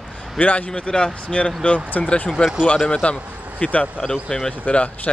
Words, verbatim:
Vyrážíme teda směr do centra Šumperku a jdeme tam chytat a doufejme, že teda